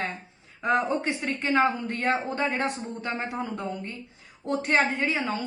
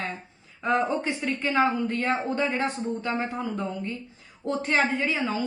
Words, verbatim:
ਉਹ किस तरीके नाल हुंदी आ, ओहदा जिहड़ा सबूत आ मैं तुहानूं दऊंगी। उत्थे अज जिहड़ी अनाउंस